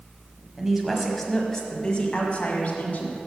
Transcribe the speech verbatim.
And these Wessex nooks, the busy outsiders' ancient